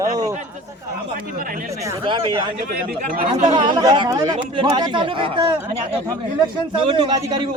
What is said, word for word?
election